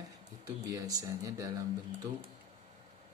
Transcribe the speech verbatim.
itu biasanya dalam bentuk